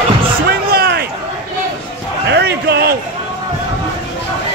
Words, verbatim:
Swing line. There you go.